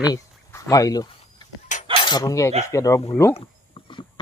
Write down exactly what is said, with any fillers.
Nih, mailo. Karun kayak kisah dua bulu.